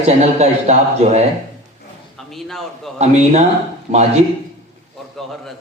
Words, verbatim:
channel का staff जो है अमीना और गौहर अमीना माजिद और गौहर